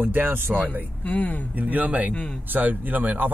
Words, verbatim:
down slightly. Mm. You, you know what I mean? Mm. So, you know what I mean? I've